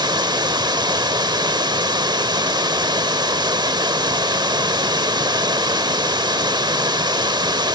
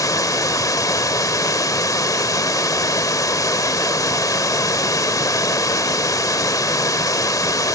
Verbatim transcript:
(no speech)